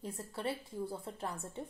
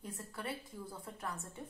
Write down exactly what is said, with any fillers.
is a correct use of a transitive